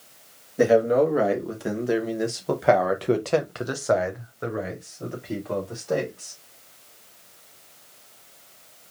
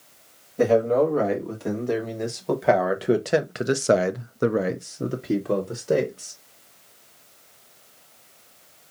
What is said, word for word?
They have no right within their municipal power to attempt to decide the rights of the people of the states.